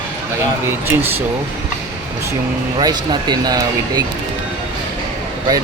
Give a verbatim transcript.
mga ingredients. So, tapos yung rice natin na uh, with egg, fried